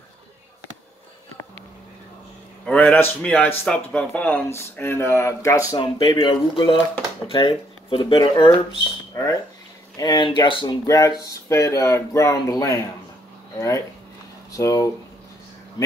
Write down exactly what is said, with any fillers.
Alright, as for me, I stopped by Vons and uh, got some baby arugula, okay, for the bitter herbs, alright, and got some grass-fed uh, ground lamb, alright. So